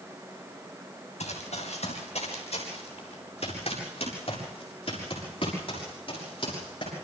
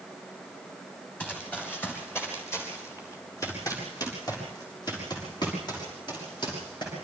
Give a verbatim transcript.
(no speech)